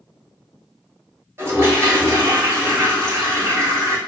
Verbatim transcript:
(no speech)